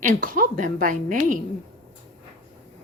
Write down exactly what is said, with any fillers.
and called them by name.